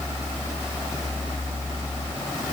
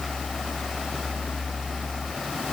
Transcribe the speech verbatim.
(no speech)